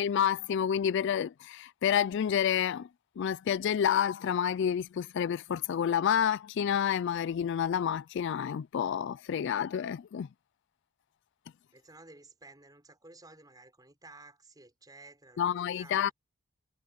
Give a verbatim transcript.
il massimo, quindi per, per raggiungere una spiaggia e l'altra magari ti devi spostare per forza con la macchina, e magari chi non ha la macchina è un po' fregato, ecco. E se no devi spendere un sacco di soldi magari con i taxi, eccetera, No, i l'organizzato.